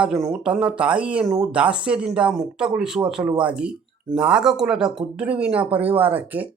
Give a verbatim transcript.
ರಾಜನು ತನ್ನ ತಾಯಿಯನ್ನು ದಾಸ್ಯದಿಂದ ಮುಕ್ತಗೊಳಿಸುವ ಸಲುವಾಗಿ ನಾಗಕುಲದ ಕುದ್ರುವಿನ ಪರಿವಾರಕ್ಕೆ